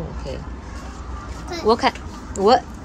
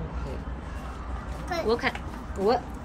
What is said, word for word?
OK， 我看我